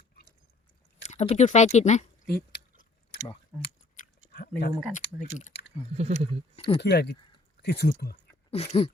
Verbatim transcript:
เราไปจุดไฟติดไหมติดบอกไม่รู้เหมือนกันไม่เคยจุดที่อะไรที่สุด